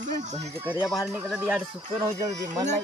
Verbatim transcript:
बहन के करिया बाहर निकल दिया, सुकर हो जल्दी मन